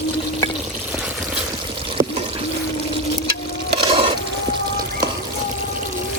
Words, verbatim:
(no speech)